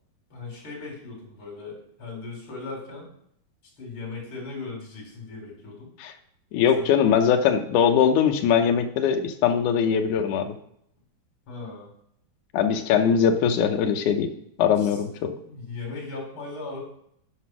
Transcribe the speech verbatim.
Ben şey bekliyordum böyle kendileri söylerken işte yemeklerine göre diyeceksin diye bekliyordum. Yok Sen canım, ben zaten doğulu olduğum için ben yemekleri İstanbul'da da yiyebiliyorum abi. ha, Yani biz kendimiz yapıyoruz, yani öyle şey değil. Aramıyorum çok. yemek yapmayla ar-